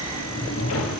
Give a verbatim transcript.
but